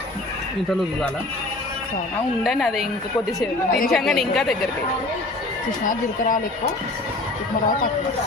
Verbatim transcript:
ఇంతలో చూడాలా ఉండండి, అదే ఇంకా కొద్దిసేపు దించంగానే ఇంకా దగ్గరికి కృష్ణ జీలకర్రలు ఎక్కువ ఉప్మా రవ్వ తక్కువ.